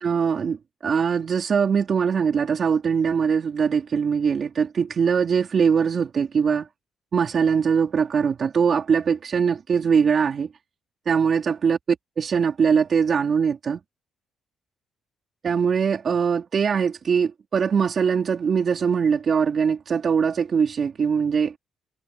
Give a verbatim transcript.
अ, अ, जसं मी तुम्हाला सांगितलं आता साउथ इंडियामध्ये सुद्धा देखील मी गेले, तर तिथलं जे फ्लेवर्स होते किंवा मसाल्यांचा जो प्रकार होता, तो आपल्यापेक्षा नक्कीच वेगळा आहे. त्यामुळेच आपलं वेरिएशन आपल्याला ते जाणून येतं. त्यामुळे अ, ते आहेच, की परत मसाल्यांचा मी जसं म्हणलं, की ऑर्गॅनिकचा तेवढाच एक विषय, की म्हणजे